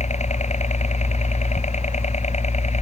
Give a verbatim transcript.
(no speech)